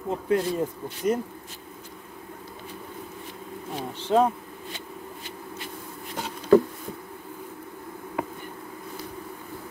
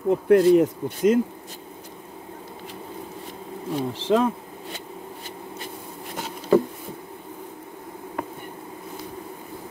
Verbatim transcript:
O periez puțin. Așa.